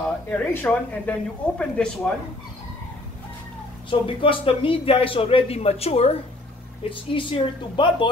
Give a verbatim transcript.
uh, aeration, and then you open this one. So because the media is already mature, it's easier to bubble.